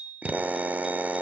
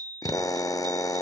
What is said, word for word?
(no speech)